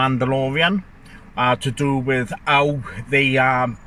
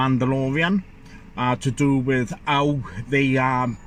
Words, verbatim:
Mandalorian uh, to do with how the um,